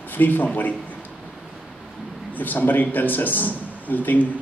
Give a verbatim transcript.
Free from worry. If somebody tells us, we'll think